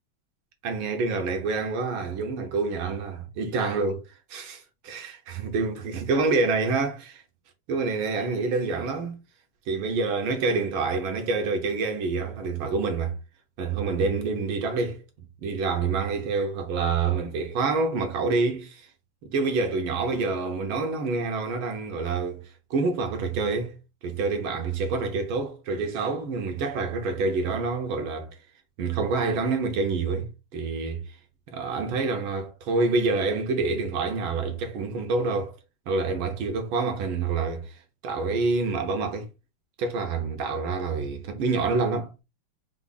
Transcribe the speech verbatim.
Anh nghe trường hợp này quen quá à, giống thằng cu nhà anh à, y chang luôn. Thì cái vấn đề này ha, cái vấn đề này anh nghĩ đơn giản lắm. Thì bây giờ nó chơi điện thoại mà nó chơi rồi chơi game gì á là điện thoại của mình mà. Mình thôi mình đem đem đi trước đi, đi làm thì mang đi theo, hoặc là mình phải khóa mật khẩu đi. Chứ bây giờ tụi nhỏ bây giờ mình nói nó không nghe đâu, nó đang gọi là cuốn hút vào cái trò chơi ấy. Trò chơi trên mạng thì sẽ có trò chơi tốt, trò chơi xấu, nhưng mà chắc là cái trò chơi gì đó nó gọi là không có hay lắm nếu mà chơi nhiều ấy. Thì ờ, anh thấy rằng là thôi bây giờ em cứ để điện thoại ở nhà vậy chắc cũng không tốt đâu, hoặc là em vẫn chưa có khóa màn hình, hoặc là tạo cái mã bảo mật ấy, chắc là tạo ra là đứa nhỏ nó làm lắm.